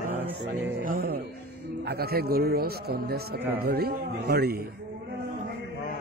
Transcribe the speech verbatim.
আকাশে গরু রস কন্দেশ চক্রধরী হরি।